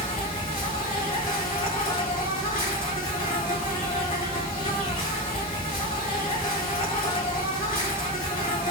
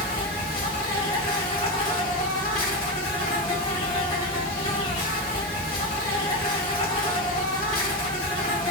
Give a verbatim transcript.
(no speech)